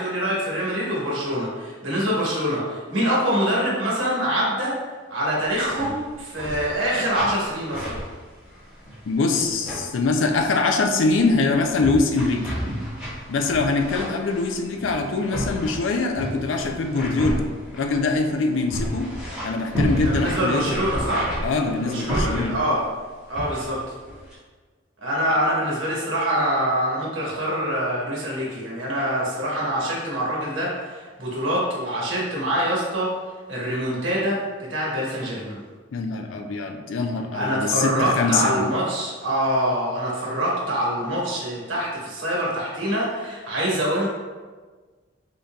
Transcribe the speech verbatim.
ايه رايك في ريال مدريد وبرشلونه؟ بالنسبه لبرشلونه مين اقوى مدرب مثلا عدى على تاريخهم في اخر عشر سنين مثلا؟ بص مثلا اخر عشر سنين هيبقى مثلا لويس انريكي، بس لو هنتكلم قبل لويس انريكي على طول مثلا بشويه انا كنت بعشق بيب جوارديولا. الراجل ده اي فريق بيمسكه انا بحترم جدا. بالنسبه لبرشلونه صح؟ اه بالنسبه لبرشلونه اه اه بالظبط. انا انا بالنسبه لي الصراحه انا ممكن اختار لويس انريكي. يعني انا الصراحه انا عشرت مع الراجل ده بطولات، وعشرت معاه يا اسطى الريمونتادا بتاعت باريس سان جيرمان. يا نهار ابيض يا نهار ابيض. انا اتفرجت على الماتش اه انا اتفرجت على الماتش تحت في السايبر تحتينا، عايز اقول